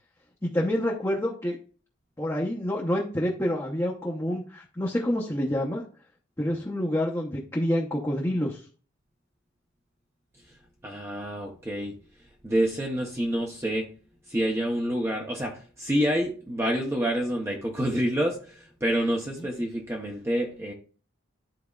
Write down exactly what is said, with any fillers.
Y también recuerdo que por ahí no, no entré, pero había como un, no sé cómo se le llama, pero es un lugar donde crían cocodrilos. Ah, ok. De ese no, sí no sé si haya un lugar, o sea, sí hay varios lugares donde hay cocodrilos, pero no sé específicamente. eh,